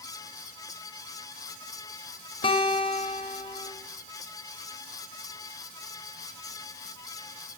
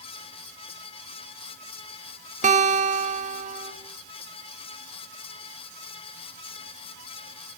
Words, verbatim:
(no speech)